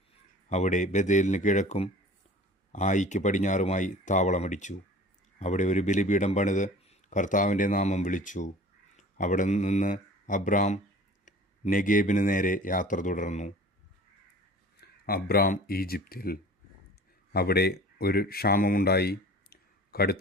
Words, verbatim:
അവിടെ ബഥേലിന് കിഴക്കും ആയിക്ക് പടിഞ്ഞാറുമായി താവളമടിച്ചു. അവിടെ ഒരു ബലിപീഠം പണിത് കർത്താവിൻ്റെ നാമം വിളിച്ചു. അവിടെ നിന്ന് അബ്രാം നെഗേബിന് നേരെ യാത്ര തുടർന്നു. അബ്രാം ഈജിപ്തിൽ. അവിടെ ഒരു ക്ഷാമമുണ്ടായി. കടുത്ത